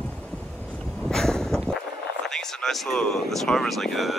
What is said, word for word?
I think it's a nice little, this harbor is like a